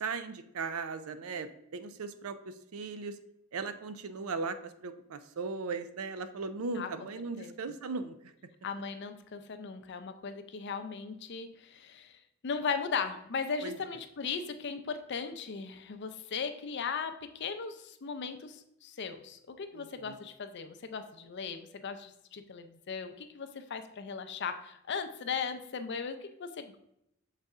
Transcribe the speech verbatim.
saem de casa, né, têm os seus próprios filhos, ela continua lá com as preocupações, né, ela falou: Ah, "Nunca, a com mãe não certeza. descansa nunca". A mãe não descansa nunca, é uma coisa que realmente não vai mudar, mas é Pois é. justamente por isso que é importante você criar pequenos momentos seus. O que que você gosta Uhum. de fazer? Você gosta de ler? Você gosta de assistir televisão? O que que você faz para relaxar? Antes, né, antes de ser mãe, mas o que que você